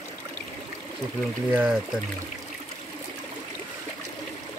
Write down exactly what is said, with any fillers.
Belum kelihatan.